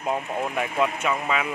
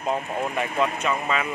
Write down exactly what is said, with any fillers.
bom ổn đại quạt trong man